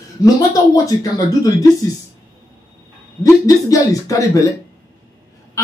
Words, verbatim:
No matter what you can do to it, this is this, this girl is carry belly.